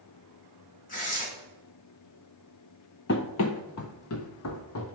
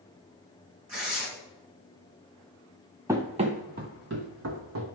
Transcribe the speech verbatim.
(no speech)